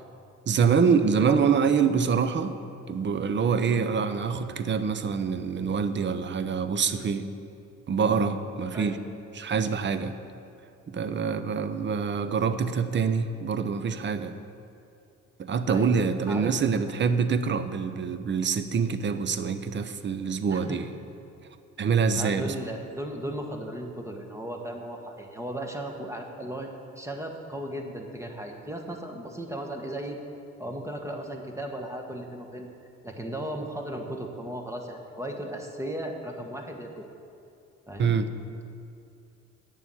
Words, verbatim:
زمان زمان وانا عيل بصراحة، ب- اللي هو ايه، لا انا هاخد كتاب مثلا من من والدي ولا حاجة ابص فيه، بقرا مفيش، مش حاسس بحاجة. ب- ب- ب- ب- جربت كتاب تاني برضه مفيش حاجة. قعدت اقول طب الناس عارف. اللي بتحب تقرا بال بال بالستين كتاب والسبعين كتاب في الاسبوع دي تعملها انت عارف ازاي اصلا؟ دول دول دول مخضرمين الكتب، يعني هو فاهم، هو ح- يعني هو بقى شغفه، عارف اللي هو شغف قوي جدا تجاه الحاجه. في ناس مثلا بسيطه مثلا ايه زيي، هو ممكن اقرا مثلا كتاب ولا حاجه كل فين وفين، لكن ده هو مخضرم كتب، فهو خلاص يعني هوايته الاساسيه رقم واحد هي الكتب، فاهم. امم